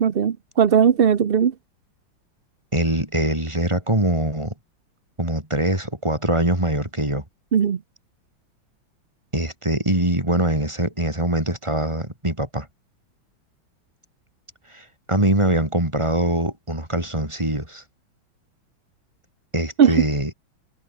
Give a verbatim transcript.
Ok. ¿Cuántos años tenía tu primo? Él, él era como, como tres o cuatro años mayor que yo. Ujú. Este, y bueno, en ese, en ese momento estaba mi papá. A mí me habían comprado unos calzoncillos. Este,